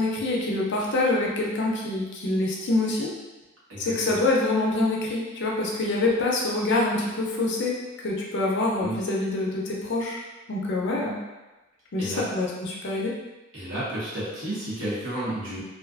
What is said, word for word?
écrit et qu'il le partage avec quelqu'un qui qui l'estime aussi, c'est que ça doit être vraiment bien écrit, tu vois? Parce qu'il y avait pas ce regard un petit peu faussé que tu peux avoir, heu, Mmh. vis-à-vis de de tes proches. Donc heu, ouais, mais Et ça là pourrait être une super idée. et là, petit à petit, si quelqu'un du